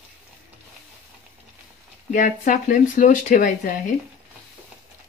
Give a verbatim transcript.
गॅसचा फ्लेम स्लोच ठेवायचा आहे.